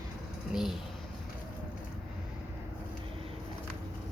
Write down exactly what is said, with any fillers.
นี่